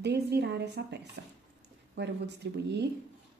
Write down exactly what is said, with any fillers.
desvirar essa peça. Agora eu vou distribuir